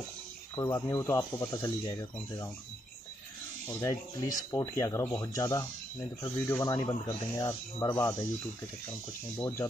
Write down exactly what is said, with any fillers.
कोई बात नहीं, वो तो आपको पता चल ही जाएगा कौन से गांव का। और गाइस प्लीज़ सपोर्ट किया करो बहुत ज़्यादा, नहीं तो फिर वीडियो बनानी बंद कर देंगे यार, बर्बाद है यूट्यूब के चक्कर में, कुछ नहीं बहुत ज़्यादा